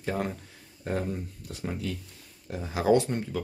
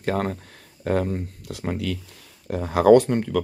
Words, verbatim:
gerne, ähm, dass man die äh, herausnimmt, über